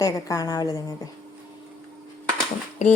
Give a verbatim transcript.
മുട്ടയൊക്കെ കാണാമല്ലോ നിങ്ങൾക്ക്.